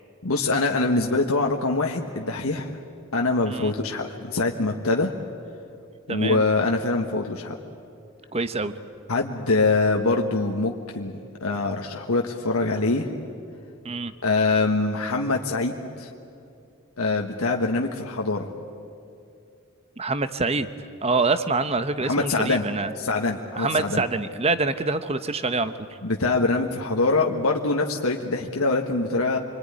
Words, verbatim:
بص، انا انا بالنسبه لي طبعا رقم واحد الدحيح. انا ما امم. بفوتلوش حلقه من ساعه ما ابتدى، تمام. وانا فعلا ما بفوتلوش حلقه. كويس قوي. حد آه، برضو ممكن آه، ارشحه لك تتفرج عليه. امم. آه، محمد سعيد، آه، بتاع برنامج في الحضاره. محمد سعيد. اه اسمع عنه على فكره، محمد اسمه غريب سعدان انا. سعدان محمد محمد سعدان السعدني، لا ده انا كده هدخل اسيرش عليه على طول. بتاع برنامج في الحضاره برضو نفس طريقه الضحك كده، ولكن بطريقه